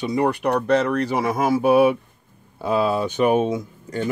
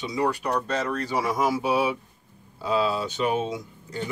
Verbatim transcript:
Some North Star batteries on a Humbug. Uh, so, and